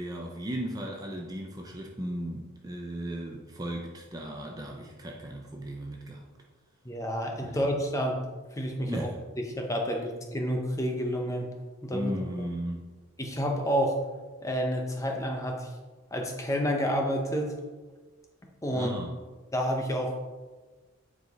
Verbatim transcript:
Ja, auf jeden Fall alle DIN-Vorschriften äh, folgt, da, da habe ich keine Probleme mit gehabt. Ja, in Deutschland fühle ich mich auch sicherer, da gibt es genug Regelungen. Und dann, mm. Ich habe auch äh, eine Zeit lang hatte ich als Kellner gearbeitet und ah. da habe ich auch